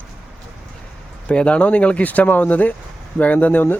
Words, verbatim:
അപ്പോൾ ഏതാണോ നിങ്ങൾക്ക് ഇഷ്ടമാവുന്നത് വേഗം തന്നെ ഒന്ന്